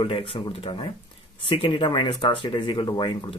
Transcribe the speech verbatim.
x னு கொடுத்துட்டாங்க. secant theta minus cos theta is equal to y னு கொடுத்துட்டாங்க.